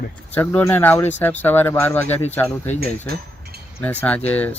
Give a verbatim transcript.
ચકડોળ ને નાવડી સાહેબ સવારે બાર વાગ્યાથી ચાલુ થઈ જાય છે ને સાંજે